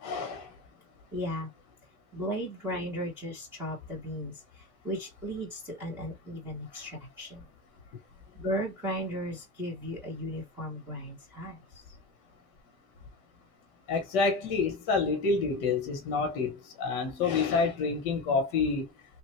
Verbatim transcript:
Yeah, blade grinder just chop the beans, which leads to an uneven extraction. Bird grinders give you a uniform grind size. Exactly, it's the little details, it's not it. And so, beside drinking coffee,